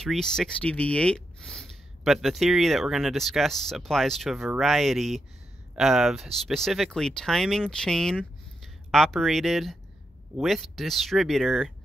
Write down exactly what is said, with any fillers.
three sixty V eight, but the theory that we're going to discuss applies to a variety of specifically timing chain operated with distributor